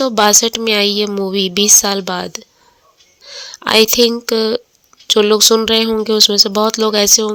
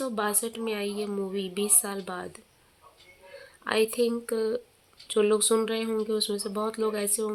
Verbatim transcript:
तो बासठ में आई ये मूवी बीस साल बाद। आई थिंक जो लोग सुन रहे होंगे उसमें से बहुत लोग ऐसे होंगे